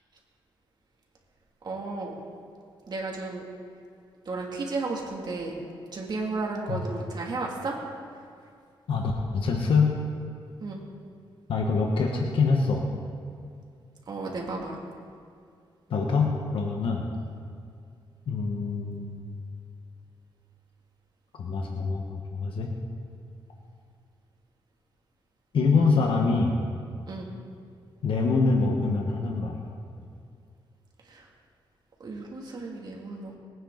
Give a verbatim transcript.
어, 내가 좀 너랑 퀴즈 하고 싶은데 준비해보라는 거는 잘 해왔어? 아, 넌센스? 응. 나 이거 몇 개 찾긴 했어. 어, 내봐봐. 나부터? 그러면은, 음, 잠깐만, 잠깐만, 뭐지? 일본 사람이 응. 레몬을 먹으면 하는 말. 어, 일본 사람이 내뭘 먹?